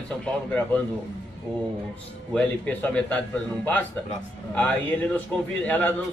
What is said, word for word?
Em São Paulo gravando o, o L P Só Metade Não Basta, Basta. Ah. Aí ele nos convida, ela nos